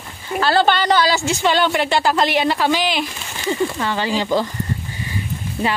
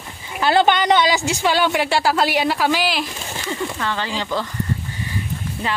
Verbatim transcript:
Ano paano? Alas diyes pa lang, pinagtatanghalian na kami. Ah, kalinga po.